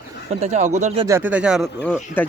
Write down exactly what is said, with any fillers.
पण त्याच्या अगोदर जर जाते त्याच्या त्याच्या